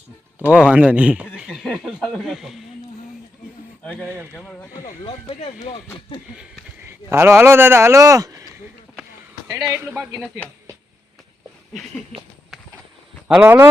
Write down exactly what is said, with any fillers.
તો વાંધો નહીં હાલો હાલો દાદા હાલો એટલું બાકી નથી હાલો હાલો